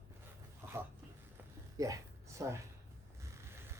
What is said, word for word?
Aha. Yeah, so